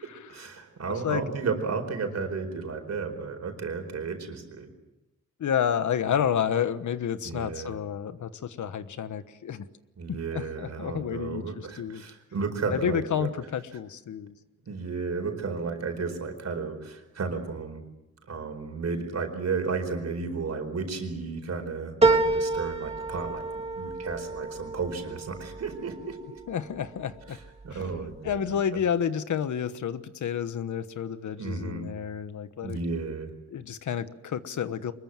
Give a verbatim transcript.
I don't, I don't Like think I've, I don't think I've had anything like that, but okay, okay, interesting. yeah, like, I don't know, uh, maybe it's not so, Yeah, uh not such a hygienic yeah, I don't way to eat know. your stews. It looks kind I of think they like, call them uh, perpetual stews. yeah, it looked kind of like, I guess, like kind of, kind of, um, um, mid, like, yeah, like it's a medieval, like witchy kind of, like you just stir like the pot, like you casting like some potion or something. Oh my Yeah, but it's like, goodness. yeah, they just kinda, you know, throw the potatoes in there, throw the veggies in Mm-hmm. there, and, like, let it Yeah. it just kinda cooks at, like, a